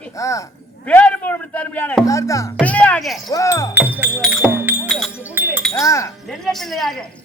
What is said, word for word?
பேரு போன தருமையான பிள்ளையாக நெல்ல பிள்ளையாக